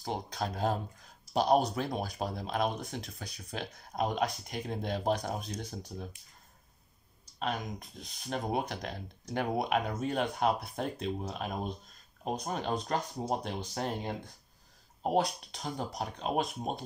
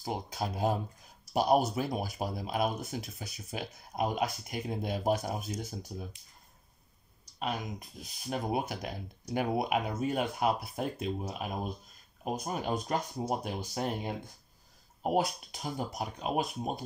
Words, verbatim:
still kind of am. But I was brainwashed by them, and I was listening to Fresh and Fit. I was actually taking in their advice and actually listening to them. And it just never worked at the end. It never worked, and I realized how pathetic they were. And I was, I was trying, I was grasping what they were saying. And I watched tons of podcasts. I watched multiple